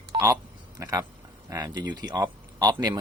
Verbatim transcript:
off นะครับอ่าจะอยู่ที่ off off เนี่ย